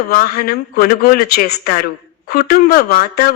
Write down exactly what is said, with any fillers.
వాహనం కొనుగోలు చేస్తారు. కుటుంబ వాతావరణం